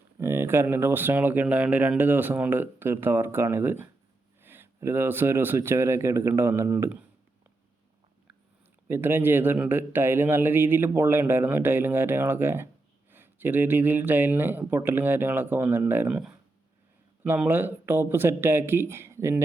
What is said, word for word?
കറണ്ടിൻ്റെ പ്രശ്നങ്ങളൊക്കെ ഉണ്ടായതുകൊണ്ട് രണ്ട് ദിവസം കൊണ്ട് തീർത്ത വർക്കാണിത്. ഒരു ദിവസം ഒരു സ്വിച്ച് വരെയൊക്കെ എടുക്കേണ്ട വന്നിട്ടുണ്ട്. ഇത്രയും ചെയ്തിട്ടുണ്ട്. ടൈല് നല്ല രീതിയിൽ പൊള്ളയുണ്ടായിരുന്നു. ടൈലും കാര്യങ്ങളൊക്കെ ചെറിയ രീതിയിൽ ടൈലിന് പൊട്ടലും കാര്യങ്ങളൊക്കെ വന്നിട്ടുണ്ടായിരുന്നു. നമ്മൾ ടോപ്പ് സെറ്റാക്കി ഇതിൻ്റെ